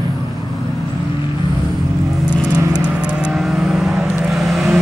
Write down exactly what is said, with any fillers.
(no speech)